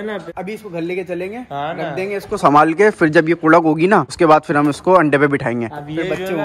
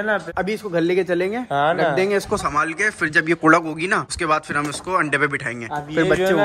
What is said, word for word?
ना अभी इसको घर लेके चलेंगे, रख देंगे इसको संभाल के, फिर जब ये कुड़क होगी ना उसके बाद फिर हम इसको अंडे पे बिठाएंगे, फिर बच्चे